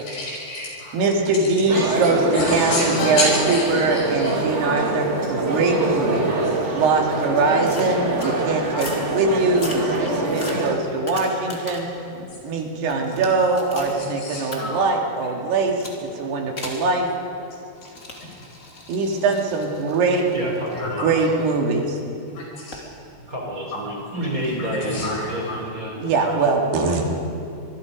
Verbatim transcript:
Mister Bean stars DiCaprio, Gary Cooper, and Jean Arthur. Great movie. Lost Horizon, You Can't Take It With You. Smith Goes to Washington. Meet John Doe, Arsenic and Old Life, Old Lace, It's a Wonderful Life. He's done some great, yeah, great movies. A couple of them. Remade that. Yeah, well.